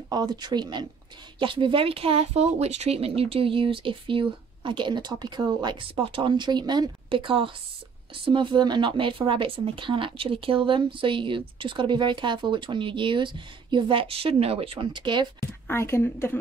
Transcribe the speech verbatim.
or the treatment. You have to be very careful which treatment you do use if you are getting the topical like spot on treatment, because some of them are not made for rabbits and they can actually kill them, so you've just got to be very careful which one you use. Your vet should know which one to give. I can definitely